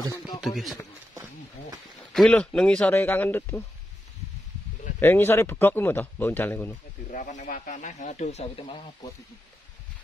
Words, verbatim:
Gitu guys. Kuwi lho nang ngisore kangen tuh. Eh ngisore begok ku to, mbok uncale ngono. Dirawan nang wakane, aduh sawite malah abot iki.